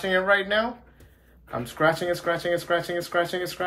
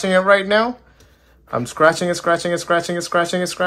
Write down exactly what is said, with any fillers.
it right now. I'm scratching it, scratching it, scratching it, scratching it, scratching it.